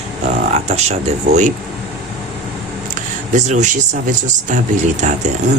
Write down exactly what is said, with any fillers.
uh, atașat de voi, veți reuși să aveți o stabilitate în